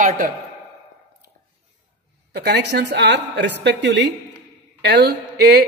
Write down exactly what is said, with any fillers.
starter. The connections are respectively L, A,